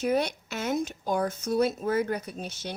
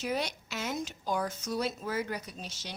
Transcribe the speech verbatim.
accurate and or fluent word recognition